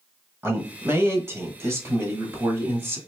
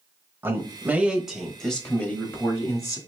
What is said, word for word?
On May eighteenth, this committee reported in